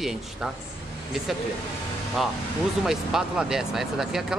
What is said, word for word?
tá? Esse aqui, ó. Ó, usa uma espátula dessa. Essa daqui é aquela